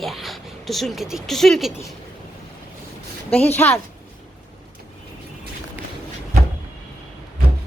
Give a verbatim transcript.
একটু চুলকে দি একটু চুলকে দি দেখি সার